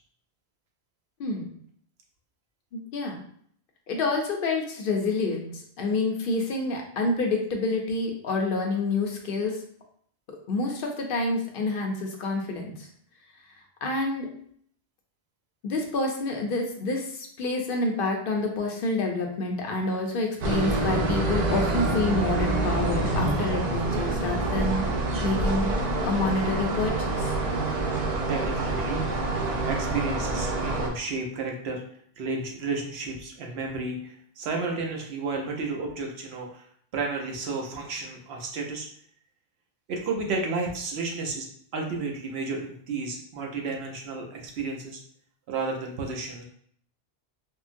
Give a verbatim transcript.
Hmm. Yeah. It also builds resilience. I mean, facing unpredictability or learning new skills most of the times enhances confidence. And this person this this plays an impact on the personal development and also explains why people often feel more empowered after adventures rather than making a monetary purchase. Yeah, definitely. Experiences, you know, shape character, rela- relationships, and memory simultaneously. While material objects, you know, primarily serve function or status, it could be that life's richness is ultimately measured in these multidimensional experiences rather than possessions.